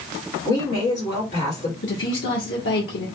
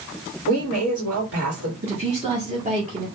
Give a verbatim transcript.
We may as well pass the... But if you slice the bacon